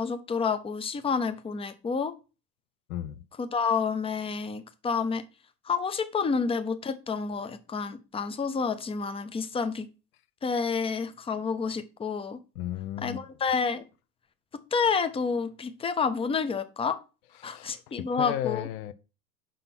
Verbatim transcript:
가족들하고 시간을 보내고 음. 그다음에, 그다음에 하고 싶었는데 못 했던 거 약간 난 소소하지만은 비싼 뷔페 가보고 싶고. 아니 음. 근데 그때도 뷔페가 문을 열까 싶기도 하고. 뷔페